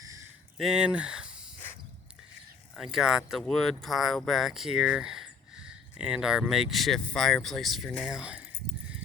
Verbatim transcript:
Then I got the wood pile back here and our makeshift fireplace for now.